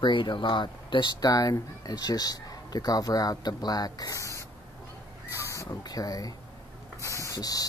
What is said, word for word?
sprayed a lot. This time it's just to cover out the black. Okay, just